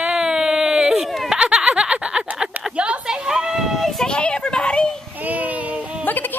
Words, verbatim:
Hey! Y'all say hey! Say hey, everybody! Hey! Look at the camera!